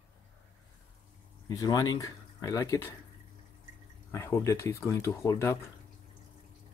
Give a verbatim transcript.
It's running. I like it. I hope that it's going to hold up.